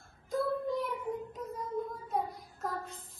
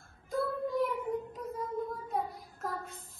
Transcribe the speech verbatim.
Сто меркнет позолота, как